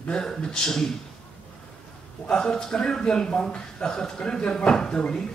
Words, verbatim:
بالتشغيل. واخر تقرير ديال البنك اخر تقرير ديال البنك الدولي